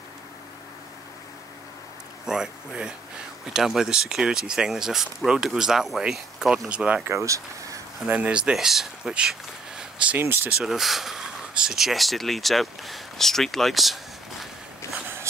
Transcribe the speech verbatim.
Right, we're, we're down by the security thing. There's a road that goes that way, God knows where that goes, and then there's this, which seems to sort of suggest it leads out street lights,